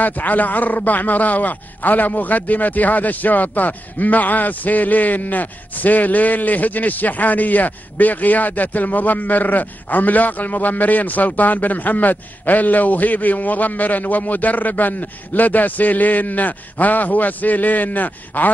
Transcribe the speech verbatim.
على أربع مراوح على مقدمة هذا الشوط مع سيلين سيلين لهجن الشحانية بقيادة المضمر عملاق المضمرين سلطان بن محمد الوهيبي مضمرا ومدربا لدى سيلين. ها هو سيلين